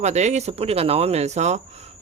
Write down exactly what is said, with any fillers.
여기서 뿌리가 나오면서